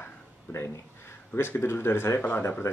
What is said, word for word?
udah ini. Oke, segitu dulu dari saya. Kalau ada pertanyaan